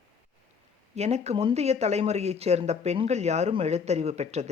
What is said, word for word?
எனக்கு முந்தைய தலைமுறையைச் சேர்ந்த பெண்கள் யாரும் எழுத்தறிவு பெற்றதில்லை.